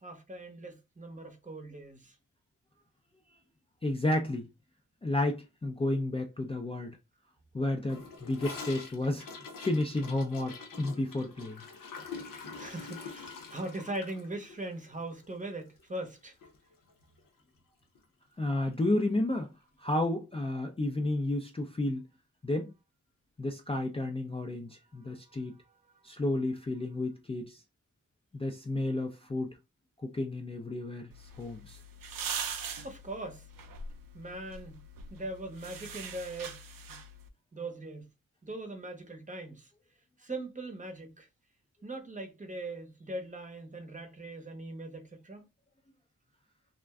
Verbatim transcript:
after endless number of cold days. Exactly, like going back to the world where the biggest test was finishing homework before playing. Or deciding which friend's house to visit first. Uh, do you remember how uh, evening used to feel then? The sky turning orange, the street slowly filling with kids, the smell of food cooking in everywhere's homes. Of course, man, there was magic in the air those days. Those were the magical times. Simple magic. Not like today's deadlines and rat race and emails, et cetera.